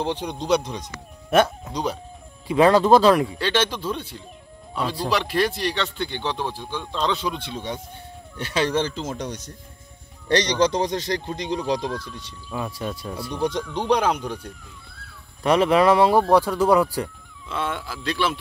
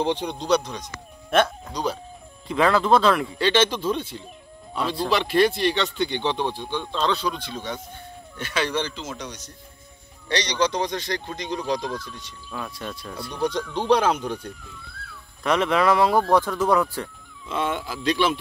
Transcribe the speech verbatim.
বছরে দুবার ধরেছিল। হ্যাঁ দুবার। কি ভেড়াটা দুবার ধরে নাকি? এটাই তো ধরেছিল, আমি দুবার খেয়েছি এই গাছ থেকে। গত বছর আরো সরু ছিল গাছ, এবার একটু মোটা হয়েছে। এই যে গত বছর সেই খুঁটিগুলো গত বছরই ছিল। আচ্ছা আচ্ছা। দু বছর দুবার আম ধরেছে। তাহলে ভেড়ানা ম্যাঙ্গো বছর দুবার হচ্ছে দেখলাম।